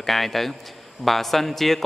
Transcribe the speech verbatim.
cai tới bà sân chia